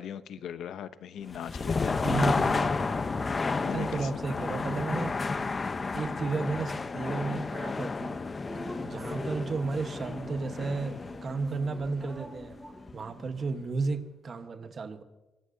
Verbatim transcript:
गाड़ियों की गड़गड़ाहट में ही नाच लेते हैं। आप सही कह रहे हैं। एक चीज़ है जहाँ पर जो हमारे शब्द जैसे काम करना बंद कर देते हैं, वहाँ पर जो म्यूज़िक काम करना चालू